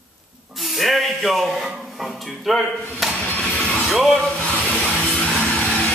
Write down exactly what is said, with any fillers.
There you go. One, two, three. Good.